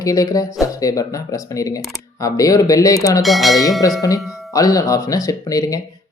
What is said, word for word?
கீழே இருக்கிற சப்ஸ்கிரைப் பட்டனை ப்ரெஸ் பண்ணிடுங்க. அப்படியே ஒரு பெல் ஐக்கானுக்கும் அதையும் ப்ரெஸ் பண்ணி ஆல் இன் ஆப்ஷனை செட் பண்ணிடுங்க.